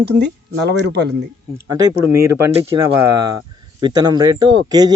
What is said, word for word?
ఉంటుంది, నలభై రూపాయలు ఉంది. అంటే ఇప్పుడు మీరు పండించిన విత్తనం రేటు కేజీ